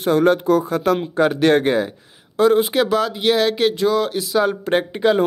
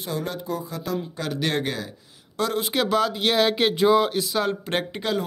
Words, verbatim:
सहूलत को ख़त्म कर दिया गया है। और उसके बाद यह है कि जो इस साल प्रैक्टिकल